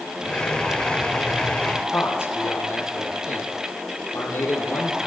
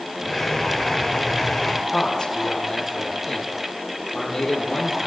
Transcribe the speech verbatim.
Huh, you don't have to, I think, on native one time.